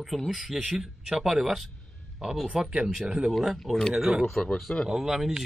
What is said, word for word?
Oturmuş yeşil çapari var. Abi ufak gelmiş herhalde buna. O yine değil mi? Ufak baksana. Vallahi minicik.